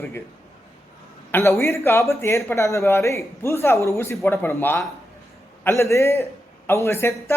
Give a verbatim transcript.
இருக்கு. அந்த உயிருக்கு ஆபத்து ஏற்படாதவாறு புதுசாக ஒரு ஊசி போடப்படுமா அல்லது அவங்க செத்த